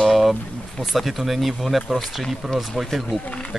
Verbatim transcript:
V podstatě to není vhodné prostředí pro rozvoj těch hub.